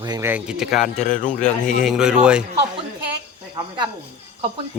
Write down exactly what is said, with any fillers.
แข็งแรงกิจการเจริญรุ่งเรืองเฮงๆรวยๆขอบคุณเค้กกับขอบคุณ